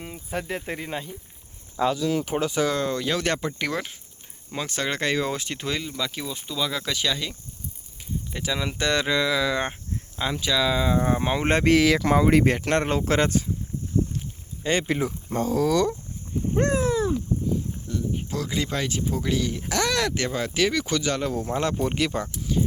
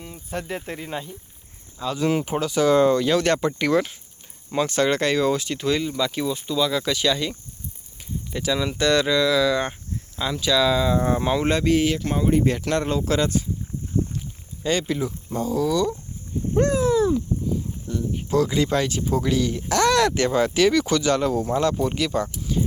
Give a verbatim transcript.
सध्या तरी नाही, अजून थोडंसं येऊ द्या पट्टीवर, मग सगळं काही व्यवस्थित होईल. बाकी वस्तू बघा कशी आहे. त्याच्यानंतर आमच्या माऊला बी एक मावडी भेटणार लवकरच. ए पिल्लू माऊ, फोगडी पाहिजे फोगडी. आ ते बा ते बी खुश झालं भाऊ, मला पोरगी पा.